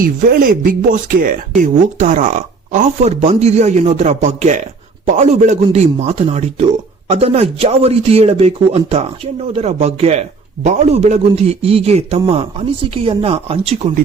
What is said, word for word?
ಈ ವೇಳೆ ಬಿಗ್ ಬಾಸ್ಗೆ ಹೋಗ್ತಾರಾ ಆಫರ್ ಬಂದಿದೆಯಾ ಎನ್ನುವುದರ ಬಗ್ಗೆ ಪಾಳು ಬೆಳಗುಂದಿ ಮಾತನಾಡಿದ್ದು, ಅದನ್ನ ಯಾವ ರೀತಿ ಹೇಳಬೇಕು ಅಂತ ಎನ್ನುವುದರ ಬಗ್ಗೆ ಬಾಳು ಬೆಳಗುಂದಿ ಹೀಗೆ ತಮ್ಮ ಅನಿಸಿಕೆಯನ್ನ ಹಂಚಿಕೊಂಡಿದ್ದಾರೆ.